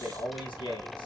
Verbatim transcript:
It always gains.